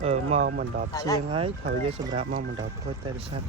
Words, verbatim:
ở màu mình đọc chiên ấy thời gian sầm rạp màu mình đọc thôi tay sát